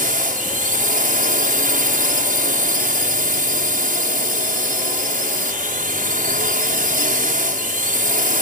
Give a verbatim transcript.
(no speech)